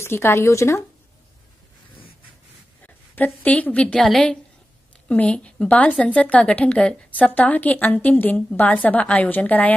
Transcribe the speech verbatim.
इसकी कार्य योजना, प्रत्येक विद्यालय में बाल संसद का गठन कर सप्ताह के अंतिम दिन बाल सभा आयोजन कराया